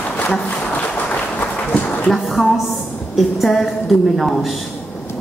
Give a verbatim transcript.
La, la France est terre de mélange.